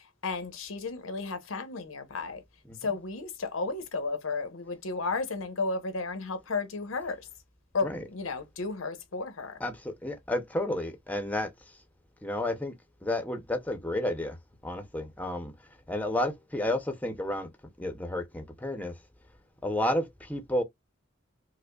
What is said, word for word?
and she didn't really have family nearby. Mm-hmm. So we used to always go over. We would do ours and then go over there and help her do hers. Or, right. you know, do hers for her. Absolutely. Yeah, uh, totally. And that's, you know, I think that would that's a great idea, honestly. Um, and a lot of people, I also think around you know, the hurricane preparedness, a lot of people